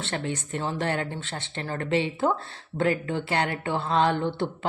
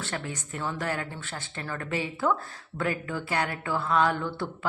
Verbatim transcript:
ನಿಮಿಷ ಬೇಯಿಸ್ತೀನಿ. ಒಂದು ಎರಡು ನಿಮಿಷ ಅಷ್ಟೇ ನೋಡಿ ಬೇಯಿತು. ಬ್ರೆಡ್ಡು, ಕ್ಯಾರೆಟು, ಹಾಲು, ತುಪ್ಪ